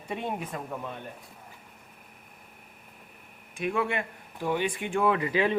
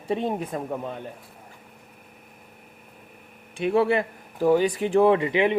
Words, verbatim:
बेहतरीन किस्म का माल है। ठीक हो गया। तो इसकी जो डिटेल